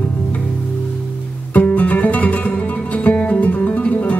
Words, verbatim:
(no speech)